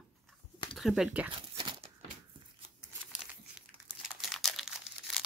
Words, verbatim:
Très belle carte.